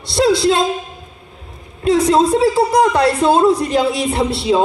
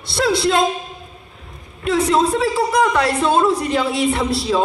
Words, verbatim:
圣上，又是有啥物国家大事，拢是让伊参详。